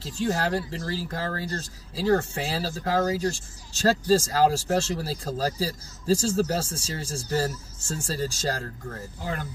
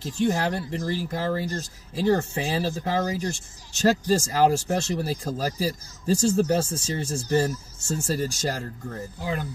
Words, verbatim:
If you haven't been reading Power Rangers and you're a fan of the Power Rangers, check this out, especially when they collect it. This is the best the series has been since they did Shattered Grid. All right, I'm